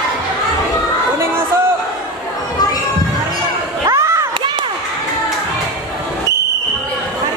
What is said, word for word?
Kuning masuk. Ah, ya.